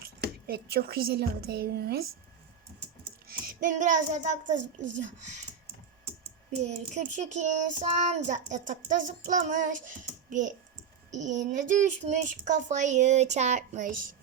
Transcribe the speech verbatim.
Evet, çok güzel oldu evimiz. Ben biraz yatakta zıplayacağım. Bir küçük insan yatakta zıplamış. Bir yine düşmüş, kafayı çarpmış.